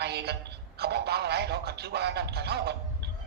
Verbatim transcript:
ไอ้กันเขาบอกบางไรหรอกก็ถือว่านั่นกันเท่ากัน